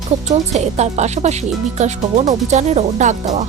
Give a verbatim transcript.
বিক্ষোভ চলছে, তার পাশাপাশি বিকাশ ভবন অভিযানেরও ডাক দেওয়া